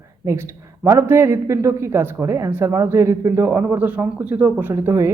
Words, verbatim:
Next, মানবদেহের হৃৎপিণ্ড কী কাজ করে? অ্যান্সার, মানবদেহের হৃৎপিণ্ড অনবরত সংকুচিত ও প্রসারিত হয়ে